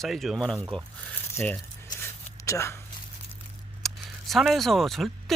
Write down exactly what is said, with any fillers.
사이즈 요만한 거. 예. 자, 산에서 절대